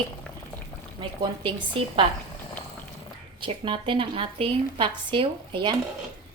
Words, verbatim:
May konting sipa. Check natin ang ating paksiw. Ayan.